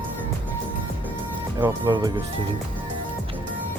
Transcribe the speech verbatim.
Cevapları da göstereyim.